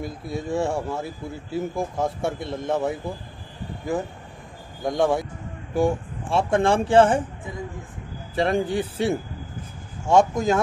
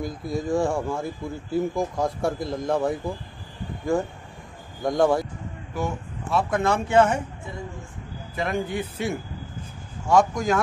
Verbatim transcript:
मिलती है जो है हमारी पूरी टीम को, खास करके लल्ला भाई को जो है लल्ला भाई। तो आपका नाम क्या है? चरणजीत सिंह। चरणजीत सिंह, आपको यहाँ